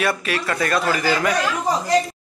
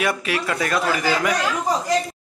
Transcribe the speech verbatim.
अब केक कटेगा थोड़ी देर में।